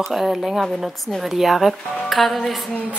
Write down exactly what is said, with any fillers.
Noch äh, länger benutzen über die Jahre. Gerade nächsten